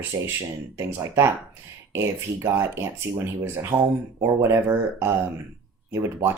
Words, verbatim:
conversation, things like that. If he got antsy when he was at home or whatever, um, he would watch